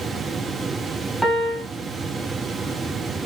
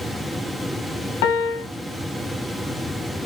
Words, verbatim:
(no speech)